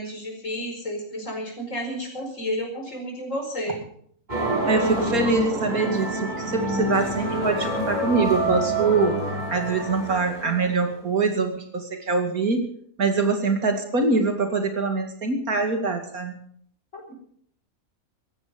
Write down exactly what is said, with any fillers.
difíceis, principalmente com quem a gente confia, e eu confio muito em você. Eu fico feliz de saber disso, porque se eu precisar sempre pode contar comigo. Eu posso, às vezes, não falar a melhor coisa ou o que você quer ouvir, mas eu vou sempre estar disponível para poder, pelo menos, tentar ajudar, sabe?